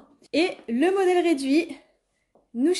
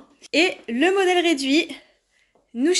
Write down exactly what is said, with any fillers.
Et le modèle réduit, nous